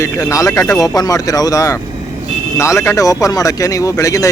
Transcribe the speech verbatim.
ನಾಲ್ಕು ಗಂಟೆಗೆ ಓಪನ್ ಮಾಡ್ತೀರಾ? ಹೌದಾ, ನಾಲ್ಕು ಗಂಟೆಗೆ ಓಪನ್ ಮಾಡೋಕ್ಕೆ ನೀವು ಬೆಳಗಿಂದ